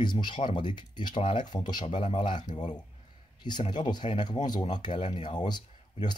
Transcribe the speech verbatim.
turizmus harmadik és talán legfontosabb eleme a látnivaló, hiszen egy adott helynek vonzónak kell lennie ahhoz, hogy azt